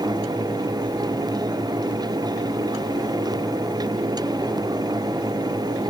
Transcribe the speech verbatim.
(no speech)